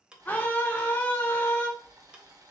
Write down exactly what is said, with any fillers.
(no speech)